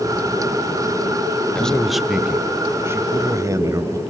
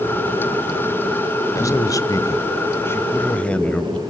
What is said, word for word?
As I was speaking, she put her hand in her